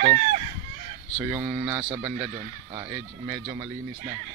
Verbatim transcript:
to. So yung nasa banda doon, uh, medyo malinis na.